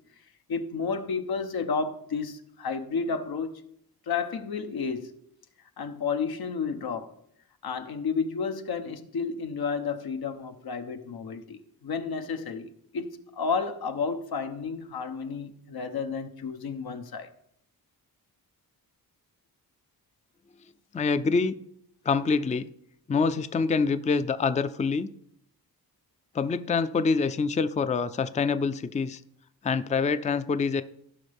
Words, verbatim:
If more people adopt this hybrid approach, traffic will ease and pollution will drop, and individuals can still enjoy the freedom of private mobility when necessary. It's all about finding harmony rather than choosing one side. I agree completely. No system can replace the other fully. Public transport is essential for uh, sustainable cities, and private transport is